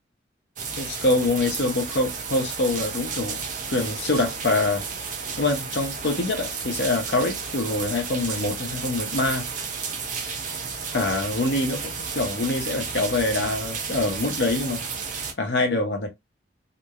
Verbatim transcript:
Trên câu ngày xưa có câu, câu, câu là đúng kiểu quyền siêu đặc, và nhưng mà trong tôi thích nhất ấy, thì sẽ là Carrick từ hồi hai không một một đến hai không một ba. Cả Rooney nữa, kiểu Rooney sẽ phải kéo về đá ở mức đấy, nhưng mà cả hai đều hoàn thành